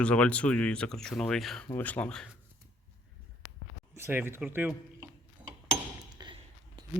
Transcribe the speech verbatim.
Завальцую і закручу новий, новий шланг. Все, я відкрутив.